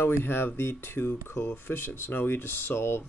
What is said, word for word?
Now we have the two coefficients. Now we just solve